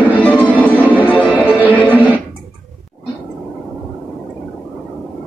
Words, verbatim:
(no speech)